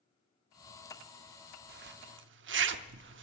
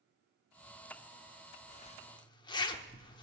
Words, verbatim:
(no speech)